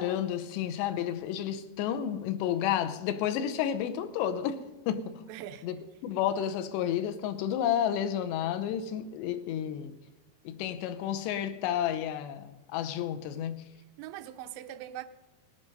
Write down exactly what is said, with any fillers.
trabalhando assim, sabe? Ele- vejo eles tão empolgados, depois eles se arrebentam todo, né? Depois que volta dessas corridas, estão tudo lá lesionado e, assim, e- e- e tentando consertar aí a- as juntas, né? Não, mas o conceito é bem bacana.